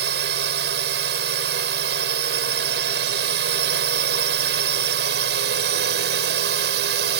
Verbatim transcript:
(no speech)